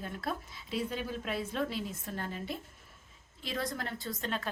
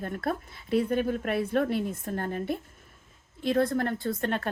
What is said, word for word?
కనుక రీజనబుల్ ప్రైస్లో నేను ఇస్తున్నానండి. ఈరోజు మనం చూస్తున్న